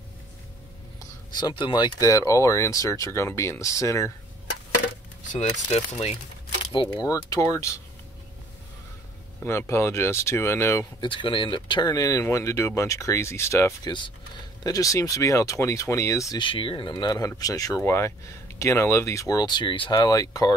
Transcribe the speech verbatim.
something like that. All our inserts are going to be in the center, so that's definitely what we'll work towards. And I apologize too, I know it's going to end up turning and wanting to do a bunch of crazy stuff, because that just seems to be how twenty twenty is this year, and I'm not one hundred percent sure why. Again, I love these World Series highlight cards.